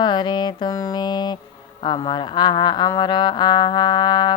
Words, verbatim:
रे तुम्ही अमर आहा अमर आहा